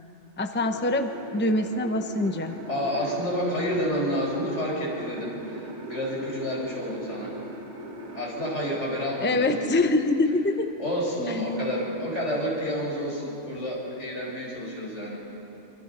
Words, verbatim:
Asansöre düğmesine basınca. Aa, aslında bak hayır demem lazımdı, fark etti dedim. Biraz ipucu vermiş oldum sana. Aslında hayır, haber almadım. Evet. Olsun ama o kadar. O kadar da kıyamamız olsun. Burada eğlenmeye çalışıyoruz yani.